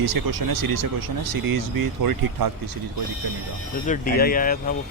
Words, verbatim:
Series के question है series से क्वेश्चन है सीरीज भी थोड़ी ठीक ठाक थी सीरीज कोई दिक्कत नहीं था। तो जो डी आई आया था वो